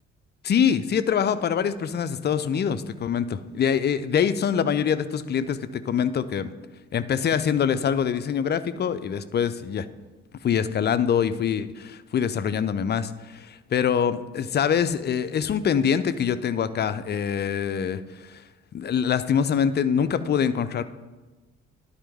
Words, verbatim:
Sí, sí he trabajado para varias personas de Estados Unidos, te comento. De ahí, eh, de ahí son la mayoría de estos clientes que te comento que empecé haciéndoles algo de diseño gráfico y después ya fui escalando y fui, fui desarrollándome más. Pero, ¿sabes? Eh, es un pendiente que yo tengo acá. Eh, lastimosamente nunca pude encontrar.